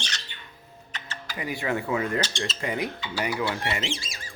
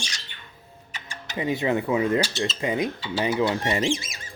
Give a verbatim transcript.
Penny's around the corner there. There's Penny, Mango and Penny.